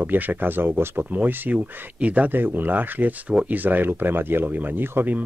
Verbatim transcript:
Obješe kazao Gospod Mojsiju i dade u nasljedstvo Izraelu prema dijelovima njihovim,